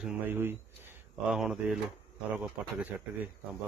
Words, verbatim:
ਮਈ ਹੋਈ। ਆ ਹੁਣ ਦੇਖ ਲਓ ਸਾਰਾ ਕੁਝ ਪੱਟ ਕੇ ਛੱਟ ਕੇ ਤਾਂਬਾ